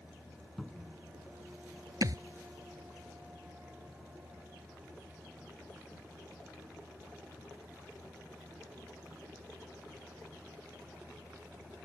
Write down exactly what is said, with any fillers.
(no speech)